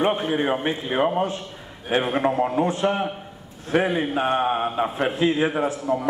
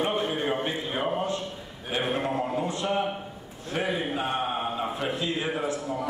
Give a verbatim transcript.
Ολόκληρη ομίχλη όμως ευγνωμονούσα θέλει να αναφερθεί ιδιαίτερα στην ομάδα.